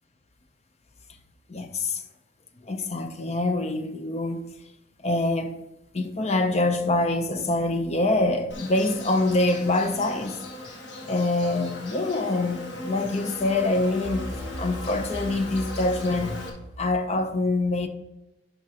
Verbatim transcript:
Yes, exactly. I agree with you. Uh, People are judged by society, yeah, based on their body size. Uh, yeah, like you said, I mean, unfortunately, these judgments are often made